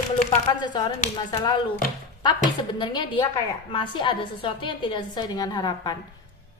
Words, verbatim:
melupakan seseorang di masa lalu, tapi sebenarnya dia kayak masih ada sesuatu yang tidak sesuai dengan harapan.